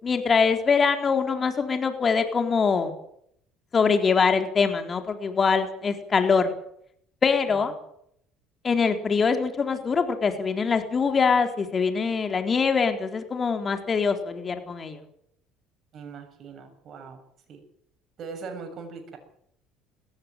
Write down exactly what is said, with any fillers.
Mientras es verano, uno más o menos puede como sobrellevar el tema, ¿no? Porque igual es calor. Pero en el frío es mucho más duro porque se vienen las lluvias y se viene la nieve, entonces es como más tedioso lidiar con ello. Me imagino, wow, sí. Debe ser muy complicado.